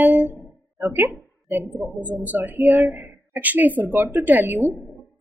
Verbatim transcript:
Okay, then chromosomes are here. Actually, I forgot to tell you,